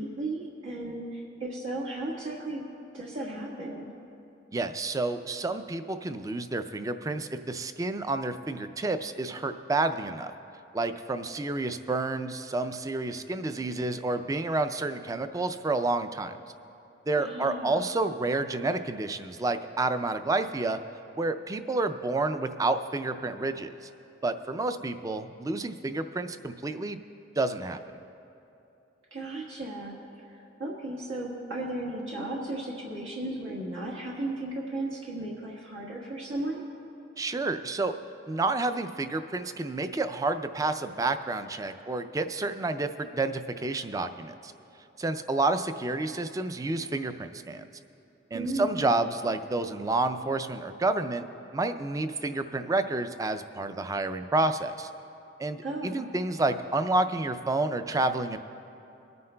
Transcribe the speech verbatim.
Really? And if so, how exactly does that happen? Yes, so some people can lose their fingerprints if the skin on their fingertips is hurt badly enough, like from serious burns, some serious skin diseases, or being around certain chemicals for a long time. There are Ah, also rare genetic conditions like adermatoglyphia, where people are born without fingerprint ridges. But for most people, losing fingerprints completely doesn't happen. gotcha. Okay, so are there any jobs or situations where not having fingerprints could make life harder for someone? Sure. So, not having fingerprints can make it hard to pass a background check or get certain identif- identification documents, since a lot of security systems use fingerprint scans. And some Mm, jobs, like those in law enforcement or government, might need fingerprint records as part of the hiring process. And even oh, things like unlocking your phone or traveling